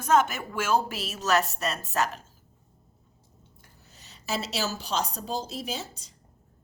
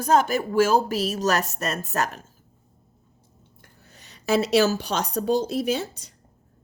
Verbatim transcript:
up, it will be less than seven. An impossible event